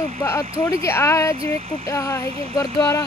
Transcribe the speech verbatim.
थोड़ी जी आ जिवें गुरुद्वारा